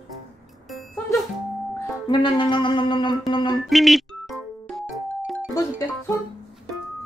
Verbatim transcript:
손 줘. 냠냠냠냠냠냠냠냠. 미미. 이거 줄게. 손.